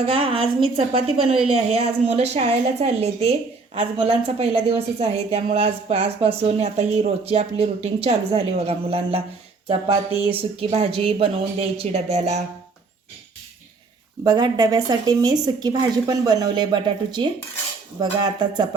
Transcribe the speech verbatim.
बघा आज मी चपाती बनवलेली आहे। आज मुलं शाळेला चालले ते आज मुलांचा पहिला दिवसच आहे, त्यामुळे आज आजपासून आता ही रोजची आपली रुटीन चालू झाली बघा। मुलांना चपाती सुकी भाजी बनवून द्यायची डब्याला। बघा डब्यासाठी मी सुकी भाजी पण बनवले बटाटूची। बघा आता चपाती